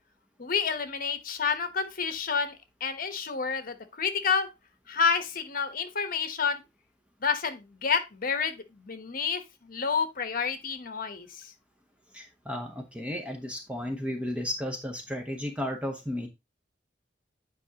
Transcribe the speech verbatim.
We eliminate channel confusion and ensure that the critical high signal information doesn't get buried beneath low priority noise. Uh, okay, at this point, we will discuss the strategic art of